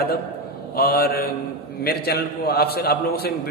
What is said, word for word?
यादव और मेरे चैनल को आप आप लोगों से